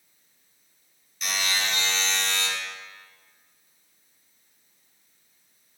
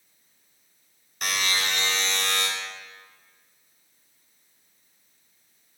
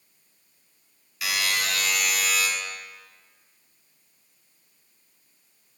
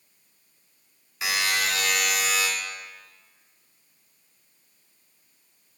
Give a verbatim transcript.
(no speech)